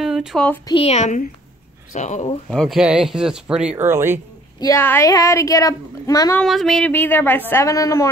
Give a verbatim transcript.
twelve p m So. Okay, that's pretty early. Yeah, I had to get up. My mom wants me to be there by seven in the morning.